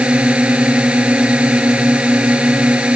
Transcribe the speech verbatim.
(no speech)